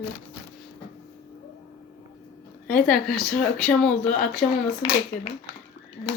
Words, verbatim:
Evet arkadaşlar, akşam oldu. Akşam olmasını bekledim.